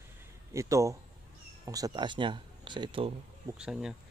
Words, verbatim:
ito kung sa taas niya, kasi ito buksan niya.